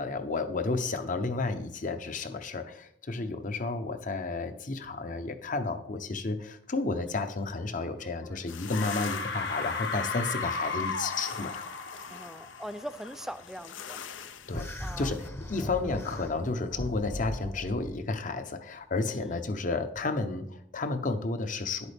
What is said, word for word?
哎呀，我我就想到另外一件是什么事儿，就是有的时候我在机场呀也看到过，其实中国的家庭很少有这样，就是一个妈妈一个爸爸，然后带三四个孩子一起出门。哦，哦，你说很少这样子的。对，就是哦。一方面可能就是中国的家庭只有一个孩子，而且呢，就是他们他们更多的是属